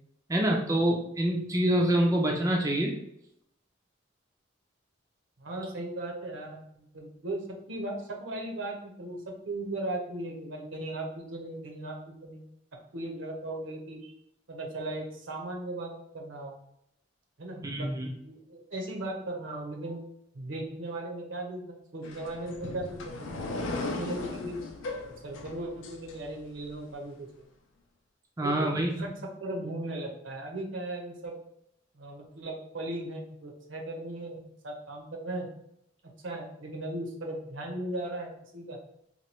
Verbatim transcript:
है ना? तो इन चीज़ों से हमको बचना चाहिए। हाँ, सही बात है यार। मतलब जो सबकी बात, शक वाली बात मतलब सबके ऊपर आती है कि भाई कहीं आप भी तो नहीं, कहीं आप भी तो नहीं। अब कोई एक लड़का और लड़की पता चला एक सामान्य बात कर रहा हो, है ना, हम्म मतलब हम्म। ऐसी बात कर रहा हो, लेकिन देखने वाले ने क्या देखा, सोचने वाले ने क्या देखा कि भाई ये तो नहीं आएगी, सरफरोश भी नहीं आएगी, इन लोगों का भी कुछ है। तो हाँ, वो वही तो। शक सब तरफ घूमने लगता है। अभी क्या है, अभी सब अ, मतलब कलीग हैं, मतलब सहकर्मी हैं, साथ काम कर रहे हैं, अच्छा है, लेकिन अभी उस तरफ ध्यान नहीं जा रहा है किसी का।